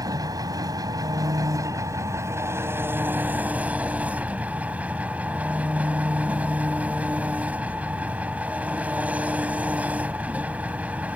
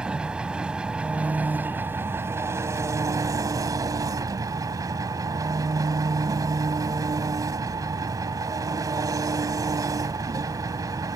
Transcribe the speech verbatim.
(no speech)